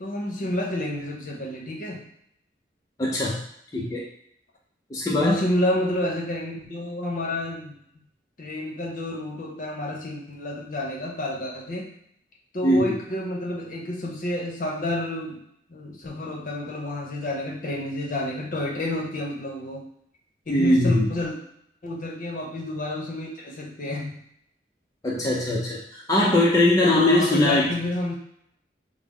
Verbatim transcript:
तो हम शिमला चलेंगे सबसे पहले, ठीक है। अच्छा ठीक है, उसके बाद शिमला मतलब ऐसे करेंगे, जो हमारा ट्रेन का जो रूट होता है हमारा शिमला तक जाने का कालका से, तो वो एक मतलब एक सबसे शानदार सफर होता है, मतलब वहां से जाने का, ट्रेन से जाने का, टॉय ट्रेन होती है, मतलब वो इतनी सब चल उतर के वापस दोबारा उसमें चढ़ सकते हैं। अच्छा अच्छा अच्छा, हाँ टॉय ट्रेन का नाम मैंने हाँ, सुना है। फिर हम